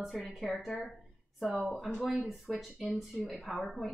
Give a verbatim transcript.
illustrated character. So I'm going to switch into a PowerPoint